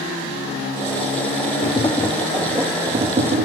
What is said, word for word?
(no speech)